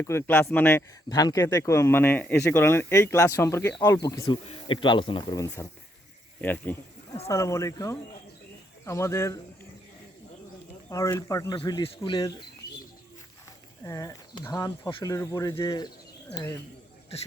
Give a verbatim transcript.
Class মানে ধান খেতে মানে এসে করালেন, এই ক্লাস সম্পর্কে অল্প কিছু একটু আলোচনা করবেন স্যার আর কি। আসসালামু আলাইকুম। আমাদের আরএল পার্টনারফিল্ড স্কুলের ধান ফসলের উপরে যে